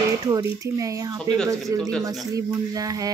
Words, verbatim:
Late हो रही थी। मैं यहाँ पे बस जल्दी मछली भूनना है